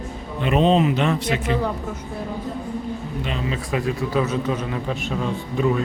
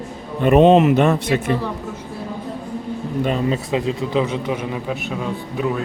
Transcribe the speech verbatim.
Ром, да, всякий. Я пила прошлый раз. Да, мы, кстати, тут уже тоже не перший раз, другий.